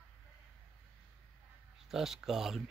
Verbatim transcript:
Está calmo.